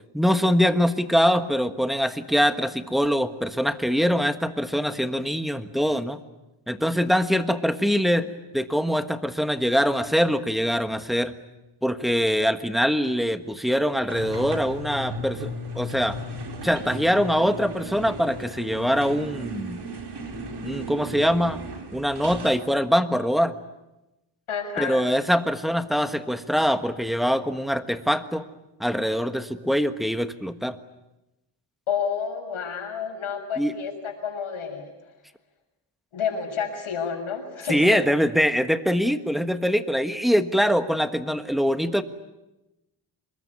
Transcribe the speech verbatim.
No son diagnosticados, pero ponen a psiquiatras, psicólogos, personas que vieron a estas personas siendo niños y todo, ¿no? Entonces dan ciertos perfiles de cómo estas personas llegaron a ser lo que llegaron a ser, porque al final le pusieron alrededor a una persona, o sea, chantajearon a otra persona para que se llevara un, un, ¿cómo se llama? Una nota y fuera al banco a robar. Pero Ajá. esa persona estaba secuestrada porque llevaba como un artefacto alrededor de su cuello que iba a explotar. Oh, wow. No, pues sí Y está como de, de mucha acción, ¿no? sí, es de, de- es de película, es de película. Y, y, eh, claro, con la tecnología, lo bonito